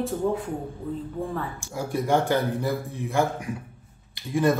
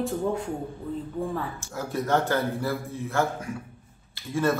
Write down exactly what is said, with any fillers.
To work for Oyibo man. Okay, that time you never you have you never